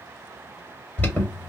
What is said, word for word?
(no speech)